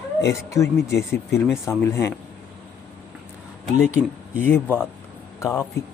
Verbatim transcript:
Excuse me जैसी फिल्में शामिल हैं। लेकिन ये बात काफ़ी